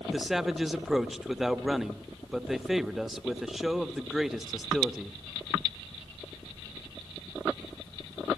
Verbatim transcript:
The savages approached without running, but they favored us with a show of the greatest hostility.